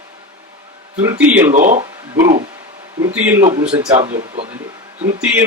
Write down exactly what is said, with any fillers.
తృతీయంలో గురువు తృతీయంలో గురు సంచారం జరుగుతోందని తృతీయ